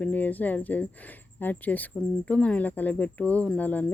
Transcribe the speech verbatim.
పిండి వేసి యాడ్ చే యాడ్ చేసుకుంటూ మనం ఇలా కలబెడుతూ ఉండాలండి.